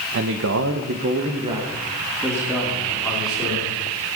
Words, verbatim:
And the God of the golden God was God on the sword.